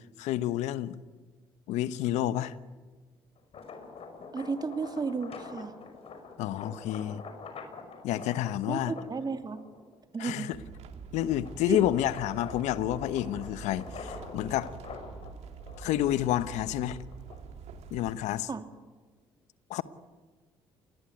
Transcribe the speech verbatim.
เคยดูเรื่องวีคฮีโร่ปะอันนี้ต้องไม่เคยดูค่ะอ๋อโอเคอยากจะถามว่าได้ไหมคะเรื่องอื่นที่ที่ผมอยากถามมาผมอยากรู้ว่าพระเอกมันคือใครเหมือนกับเคยดูอีทวอนคลาสใช่ไหมอีทวอนคลาสค่ะเขา